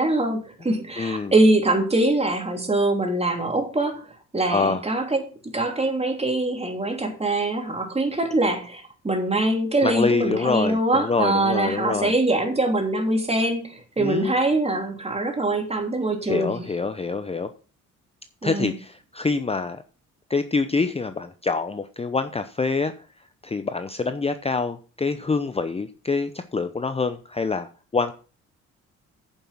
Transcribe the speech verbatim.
hơn. Ừm. Y thậm chí là hồi xưa mình làm ở Úc á, là Ờ. có cái có cái mấy cái hàng quán cà phê á, họ khuyến khích là mình mang cái Mang ly của ly, mình đúng rồi, theo á, đúng rồi, đúng ờ, rồi, là đúng họ sẽ rồi. giảm cho mình năm mươi cent, thì mình Ừm. thấy là họ rất là quan tâm tới môi trường. Hiểu, hiểu, hiểu, hiểu. Thế thì Ừm. khi mà cái tiêu chí khi mà bạn chọn một cái quán cà phê á, thì bạn sẽ đánh giá cao cái hương vị, cái chất lượng của nó hơn hay là quan